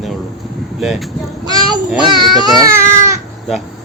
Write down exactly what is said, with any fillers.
അല്ലേ? ഏ ഇതപ്പോ ഇതാ